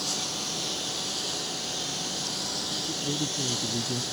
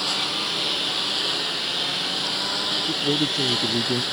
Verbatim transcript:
Ready to make a video.